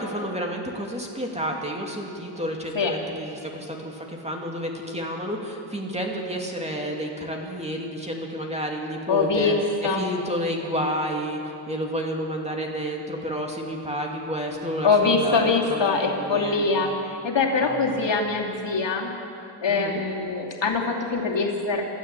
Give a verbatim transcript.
fanno veramente cose spietate. Io ho sentito recentemente che Sì. esiste questa truffa che fanno dove ti chiamano fingendo di essere dei carabinieri, dicendo che magari il Ho nipote è visto. finito nei guai e lo vogliono mandare dentro, però se mi paghi questo lo Ho lascio visto, ho andare, di visto, solito è pagano follia. niente. E beh, però così a mia zia, Mh-mh. ehm, hanno fatto finta di esser